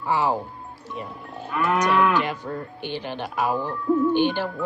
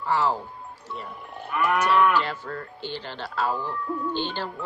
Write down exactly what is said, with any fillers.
Owl. Yeah. Ah. Take effort. Eight of the owl. Eight of